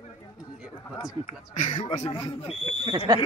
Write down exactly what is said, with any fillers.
Masih.